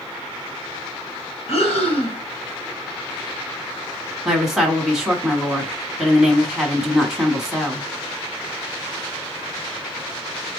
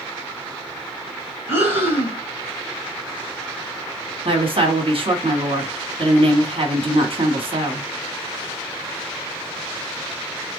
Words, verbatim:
My recital will be short, my lord, but in the name of heaven, do not tremble so.